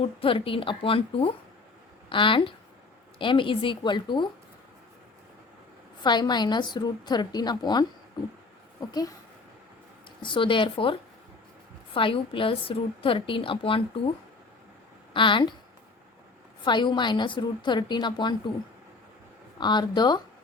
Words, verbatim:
root thirteen upon two and m is equal to five minus root thirteen upon two. Okay, so therefore five plus root thirteen upon two and five minus root thirteen upon two are the